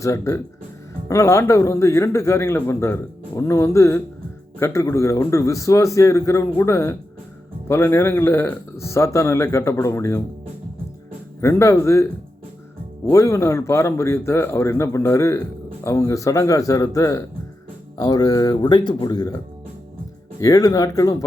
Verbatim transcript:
சாட்டு. ஆனால் ஆண்டவர் வந்து இரண்டு காரியங்களை பண்ணுறாரு. ஒன்று வந்து கற்றுக் கொடுக்குறார். ஒன்று விசுவாசியாக இருக்கிறவன் கூட பல நேரங்களில் சாத்தானால கட்டப்பட முடியும். ரெண்டாவது ஓய்வு நாள் பாரம்பரியத்தை அவர் என்ன பண்ணார், அவங்க சடங்காச்சாரத்தை அவர் உடைத்து போடுகிறார். ஏழு நாட்களும்